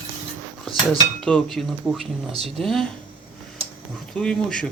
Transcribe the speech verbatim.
Процес готовки на кухні у нас йде. Готуємо, щоб